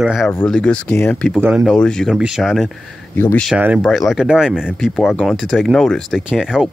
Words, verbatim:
gonna have really good skin. People are gonna notice. You're gonna be shining. You're gonna be shining bright like a diamond, and people are going to take notice. They can't help